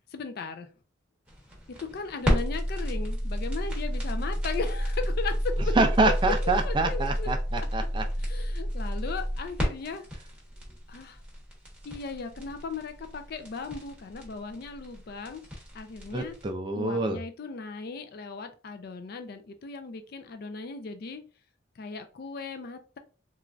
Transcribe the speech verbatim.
Sebentar, itu kan adonannya kering, bagaimana dia bisa matang? Aku langsung lalu akhirnya ah iya ya, kenapa mereka pakai bambu? Karena bawahnya lubang, akhirnya uapnya itu naik lewat adonan dan itu yang bikin adonannya jadi kayak kue matang.